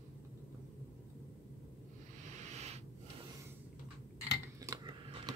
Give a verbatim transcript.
(no speech)